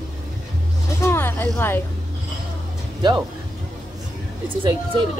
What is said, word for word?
This one is like dope. It tastes like potato.